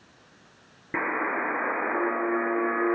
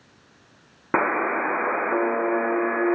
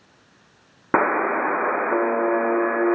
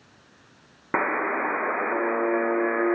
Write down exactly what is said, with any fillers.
(no speech)